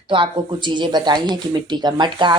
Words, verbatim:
तो आपको कुछ चीज़ें बताई हैं कि मिट्टी का मटका